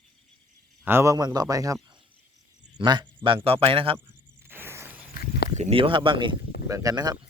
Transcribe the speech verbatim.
เอาบังบังต่อไปครับมาบังต่อไปนะครับเห็นดีวะครับบังนี่แบ่งกันนะครับ